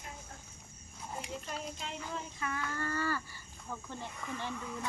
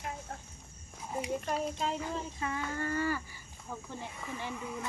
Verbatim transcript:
ใกล้ๆเอาไปใกล้ๆด้วยค่ะของคุณคุณแอนดูนะ